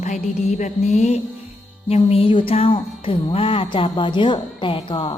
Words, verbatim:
ภัยดีๆแบบนี้ยังมีอยู่เจ้าถึงว่าจะบ่เยอะแต่ก็